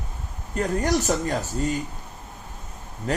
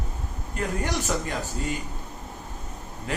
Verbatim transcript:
A real sannyasi